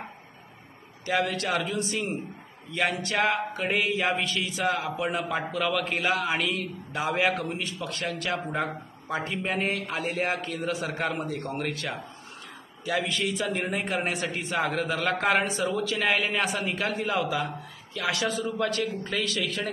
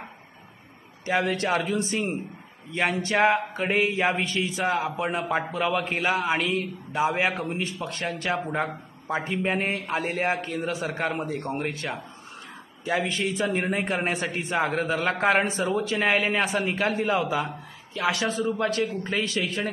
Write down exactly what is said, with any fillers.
त्यावेळेचे अर्जुन सिंग यांच्याकडे याविषयीचा आपण पाठपुरावा केला आणि डाव्या कम्युनिस्ट पक्षांच्या पुढा पाठिंब्याने आलेल्या केंद्र सरकारमध्ये काँग्रेसच्या त्याविषयीचा निर्णय करण्यासाठीचा आग्रह धरला. कारण सर्वोच्च न्यायालयाने असा निकाल दिला होता की अशा स्वरूपाचे कुठलेही शैक्षणिक